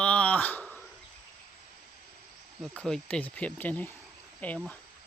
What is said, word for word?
à, khơi tê phiệm trên này em